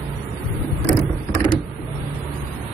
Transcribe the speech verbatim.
(no speech)